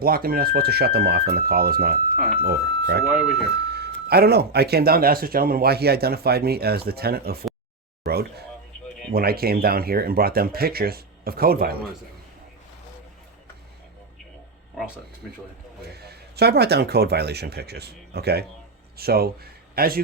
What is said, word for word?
block them, you're not supposed to shut them off when the call is not right. over, correct? So why are we here? I don't know. I came down to ask this gentleman why he identified me as the tenant of Road when I came down here and brought them pictures of code violations. We're all set, mutually. Okay. So I brought down code violation pictures, okay? So as you